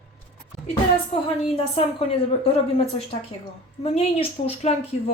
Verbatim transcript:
I teraz, kochani, na sam koniec robimy coś takiego. Mniej niż pół szklanki wody.